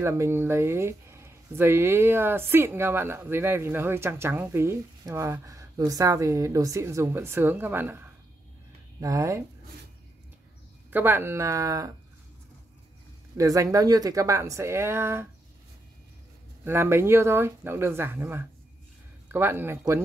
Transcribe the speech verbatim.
Là mình lấy giấy xịn các bạn ạ. Giấy này thì nó hơi trắng trắng tí, nhưng mà dù sao thì đồ xịn dùng vẫn sướng các bạn ạ. Đấy. Các bạn để dành bao nhiêu thì các bạn sẽ làm bấy nhiêu thôi, nó cũng đơn giản thôi mà. Các bạn quấn